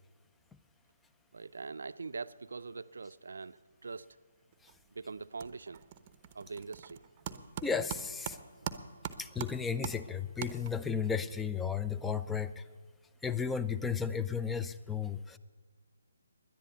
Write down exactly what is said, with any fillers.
right? And I think that's because of the trust, and trust become the foundation of the industry. Yes, look in any sector, be it in the film industry or in the corporate, everyone depends on everyone else to